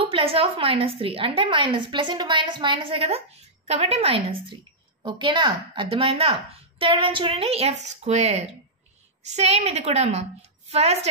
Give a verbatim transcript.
Plus of minus three అంటే minus, plus into minus మైనసే కదా, కాబట్టి మైనస్ త్రీ. ఓకేనా, అర్థమైందా? థర్డ్ వన్ చూడండి, ఎఫ్ స్క్వేర్. సేమ్ ఇది కూడా అమ్మా, ఫస్ట్